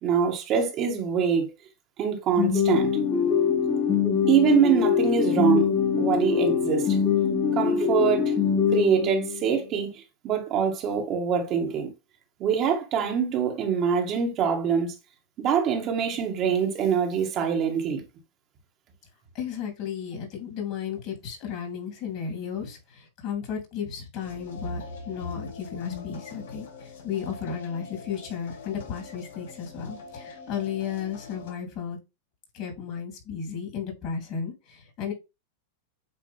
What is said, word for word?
Now, stress is vague and constant. Even when nothing is wrong, worry exists. Comfort created safety, but also overthinking. We have time to imagine problems. That information drains energy silently. Exactly. I think the mind keeps running scenarios. Comfort gives time, but not giving us peace. I think we overanalyze the future and the past mistakes as well. Earlier, survival kept minds busy in the present, and